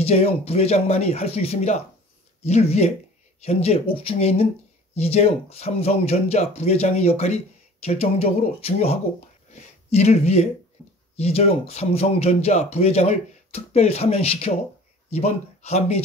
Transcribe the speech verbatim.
이재용 부회장만이 할 수 있습니다. 이를 위해 현재 옥중에 있는 이재용 삼성전자 부회장의 역할이 결정적으로 중요하고, 이를 위해 이재용 삼성전자 부회장을 특별 사면시켜 이번 한미